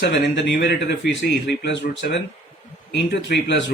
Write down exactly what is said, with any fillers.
seven in the numerator if we see three plus root seven into three plus root